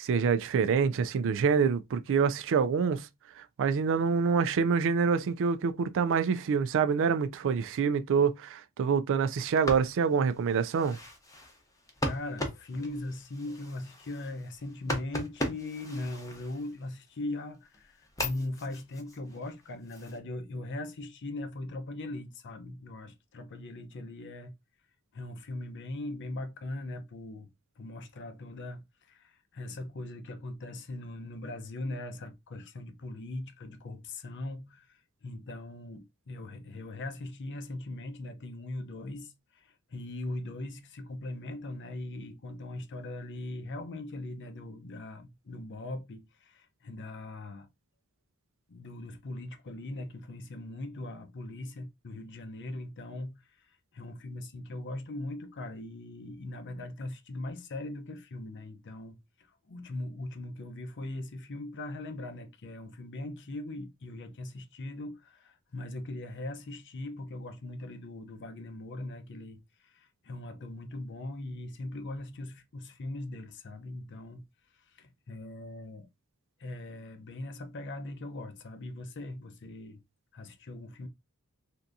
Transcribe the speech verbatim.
que seja diferente, assim, do gênero, porque eu assisti alguns, mas ainda não, não achei meu gênero, assim, que eu, que eu curta mais de filme, sabe? Não era muito fã de filme, tô, tô voltando a assistir agora. Você tem alguma recomendação? Cara, filmes assim que eu assisti eh, recentemente, não, eu assisti já não faz tempo que eu gosto, cara. Na verdade, eu, eu reassisti, né? Foi Tropa de Elite, sabe? Eu acho que Tropa de Elite ali é, é um filme bem, bem bacana, né? Por, por mostrar toda essa coisa que acontece no, no Brasil, né? Essa questão de política, de corrupção. Então, eu, re- eu reassisti recentemente, né? Tem um e o dois. E os dois que se complementam, né? E, contam a história ali, realmente ali, né? Do, da, do BOPE, da, do- dos políticos ali, né? Que influencia muito a polícia do Rio de Janeiro. Então, é um filme, assim, que eu gosto muito, cara. E, e na verdade, tenho assistido mais série do que filme, né? Então, o último, o último que eu vi foi esse filme para relembrar, né? Que é um filme bem antigo e, e eu já tinha assistido, mas eu queria reassistir porque eu gosto muito ali do, do Wagner Moura, né? Que ele é um ator muito bom e sempre gosto de assistir os, fi- os filmes dele, sabe? Então, é, é bem nessa pegada aí que eu gosto, sabe? E você, você assistiu algum filme?